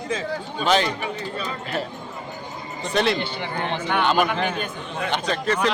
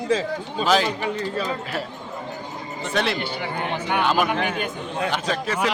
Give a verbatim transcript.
ভাই সেলিম আমার আচ্ছা কে